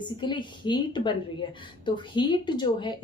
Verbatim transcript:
Basically heat बन रही है। तो हीट जो है